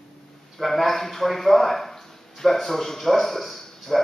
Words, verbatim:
It's about Matthew twenty-five. It's about social justice.